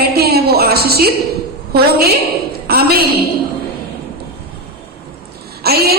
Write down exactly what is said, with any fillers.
बैठे हैं वो आशीषित होंगे। आमीन। आइए